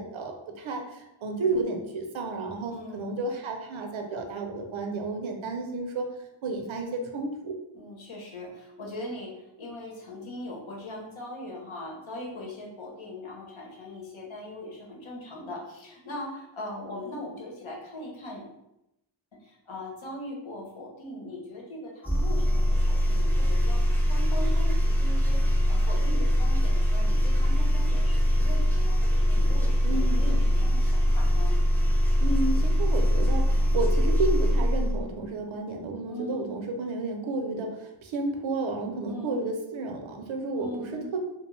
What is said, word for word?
的不太嗯，就是有点沮丧，然后可能嗯。就害怕在表达我的观点，我有点担心说会引发一些冲突。嗯，确实，我觉得你因为曾经有过这样遭遇哈，遭遇过一些否定，然后产生一些担忧也是很正常的。那呃，我们那我们就一起来看一看，呃，遭遇过否定，你觉得这个他们为什么会否定你？或者说当当他们提出一些呃否定你的观点的时候，你对他们的观点是持认同吗？或者说你有你有什么样的想法呢？嗯，其实我觉得我其实并不太认同我同事的观点的，我可能觉得我嗯同事观点有点过于的偏颇了，然后可能过于嗯的私人了，所以说我不是嗯。特